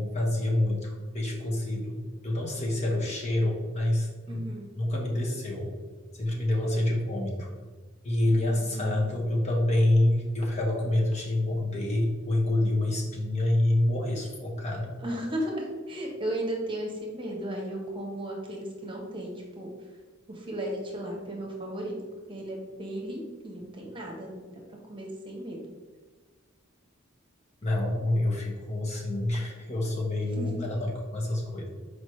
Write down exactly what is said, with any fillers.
Fazia muito peixe cozido. Eu não sei se era o cheiro, mas nunca me desceu. Sempre me deu ânsia de vômito. E ele assado, eu também eu ficava com medo de morder ou engolir uma espinha e morrer sufocado. Eu ainda tenho esse medo, aí eu como aqueles que não tem, tipo, o filé de tilápia é meu favorito, porque ele é bem limpinho, não tem nada, dá pra comer sem medo. Não, eu fico assim, eu sou meio paranoico com essas coisas.